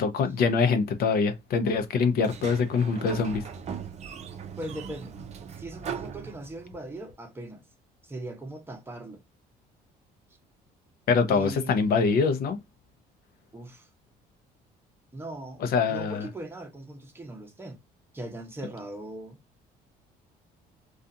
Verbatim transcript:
to- co- lleno de gente todavía. Tendrías que limpiar todo ese conjunto de zombies. Pues depende. Si es un conjunto que no ha sido invadido, apenas. Sería como taparlo. Pero todos están Y, invadidos, ¿no? uff, no, O no porque sea, pueden haber conjuntos que no lo estén, que hayan cerrado